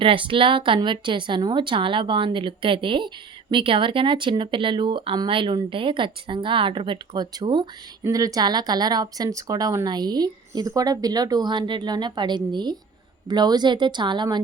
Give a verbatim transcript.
డ్రెస్‌లా convert చేశాను. చాలా బాగుంది లుక్ అయితే. మీకు ఎవరికైనా చిన్న పిల్లలు, అమ్మాయిలు ఉంటే ఖచ్చితంగా ఆర్డర్ పెట్టుకోవచ్చు. ఇందులో చాలా కలర్ ఆప్షన్స్ కూడా ఉన్నాయి. ఇది కూడా బిలో టూ హండ్రెడ్‌లోనే పడింది. బ్లౌజ్ అయితే చాలా మంచి